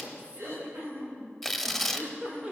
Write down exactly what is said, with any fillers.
(no speech)